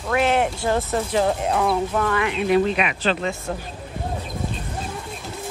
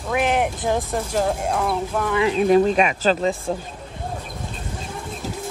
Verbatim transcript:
Red, Joseph, jo um, Vaughn, and then we got Jalissa.